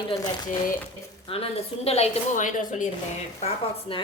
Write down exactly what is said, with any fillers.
வாங்கிட்டு வந்தாச்சு. ஆனால் அந்த சுண்டல் ஐட்டமும் வாங்கிட்டு வர சொல்லியிருந்தேன் பாப்பாவுக்கு ஸ்நாக்ஸ்